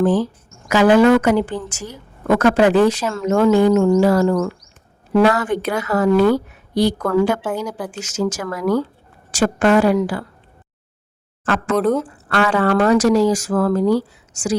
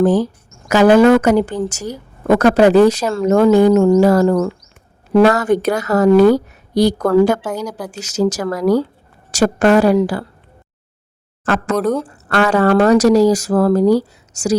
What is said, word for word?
ఆమె కలలో కనిపించి ఒక ప్రదేశంలో నేనున్నాను, నా విగ్రహాన్ని ఈ కొండపైన ప్రతిష్ఠించమని చెప్పారంట. అప్పుడు ఆ రామాంజనేయ స్వామిని శ్రీ